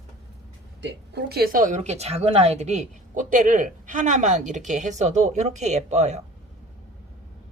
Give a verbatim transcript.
네, 그렇게 해서 이렇게 작은 아이들이 꽃대를 하나만 이렇게 했어도 이렇게 예뻐요.